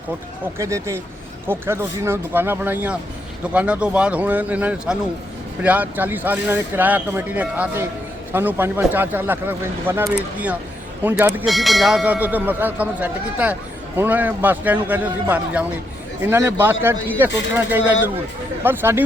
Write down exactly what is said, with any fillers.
ਖੋਖੇ ਦੇ ਤੇ ਖੋਖੇ ਤੋਂ ਅਸੀਂ ਇਹਨਾਂ ਨੂੰ ਦੁਕਾਨਾਂ ਬਣਾਈਆਂ। ਦੁਕਾਨਾਂ ਤੋਂ ਬਾਅਦ ਹੁਣ ਇਹਨਾਂ ਨੇ ਸਾਨੂੰ ਪੰਜਾਹ ਚਾਲੀ ਸਾਲ ਇਹਨਾਂ ਨੇ ਕਿਰਾਇਆ ਕਮੇਟੀ ਨੇ ਖਾ ਕੇ ਸਾਨੂੰ ਪੰਜ ਪੰਜ ਚਾਰ ਚਾਰ ਲੱਖ ਰੁਪਏ ਦੁਕਾਨਾਂ ਵੇਚਤੀਆਂ। ਹੁਣ ਜਦ ਕਿ ਅਸੀਂ ਪੰਜਾਹ ਸਾਲ ਤੋਂ ਮਸਲਾ ਕੰਮ ਸੈੱਟ ਕੀਤਾ ਹੈ, ਹੁਣ ਬੱਸ ਸਟੈਂਡ ਨੂੰ ਕਹਿੰਦੇ ਅਸੀਂ ਬਾਹਰ ਜਾਵਾਂਗੇ। ਇਹਨਾਂ ਨੇ ਬੱਸ ਸਟੈਂਡ ਠੀਕ ਹੈ ਸੋਚਣਾ ਚਾਹੀਦਾ ਜ਼ਰੂਰ, ਪਰ ਸਾਡੀ